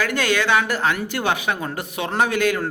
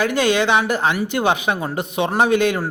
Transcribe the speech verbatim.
കഴിഞ്ഞ ഏതാണ്ട് അഞ്ച് വർഷം കൊണ്ട് സ്വർണ്ണ വിലയിൽ